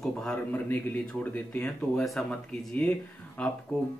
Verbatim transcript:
को बाहर मरने के लिए छोड़ देते हैं, तो ऐसा मत कीजिए। आपको